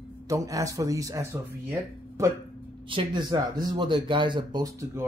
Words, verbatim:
Don't ask for these as of yet, but check this out. This is what the guys are supposed to go